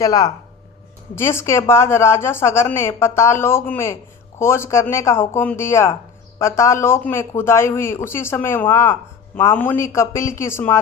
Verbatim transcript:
चला, जिसके बाद राजा सगर ने पाताललोक में खोज करने का हुक्म दिया। पाताललोक में खुदाई हुई। उसी समय वहाँ महामुनि कपिल की समाधि